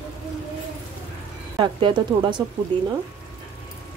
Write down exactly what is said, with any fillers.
टाकते आता थोडासा पुदिना